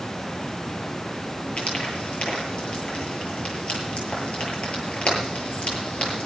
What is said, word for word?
(no speech)